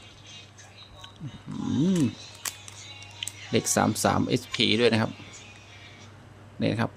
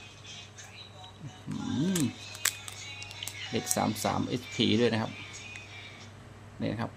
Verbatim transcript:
เลขสามสาม เอส พี ด้วยนะครับนี่ครับ